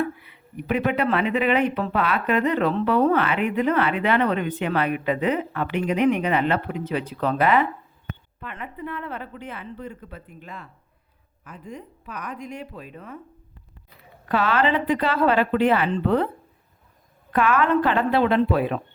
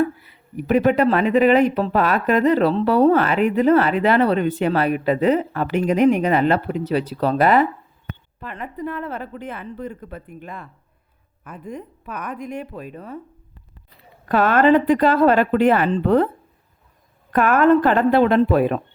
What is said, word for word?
இப்படிப்பட்ட மனிதர்களை இப்போ பார்க்குறது ரொம்பவும் அரிதிலும் அரிதான ஒரு விஷயமாகிட்டது அப்படிங்கிறதையும் நீங்கள் நல்லா புரிஞ்சு வச்சுக்கோங்க. பணத்தினால வரக்கூடிய அன்பு இருக்குது பார்த்தீங்களா, அது பாதியிலே போயிடும். காரணத்துக்காக வரக்கூடிய அன்பு காலம் கடந்தவுடன் போயிடும்.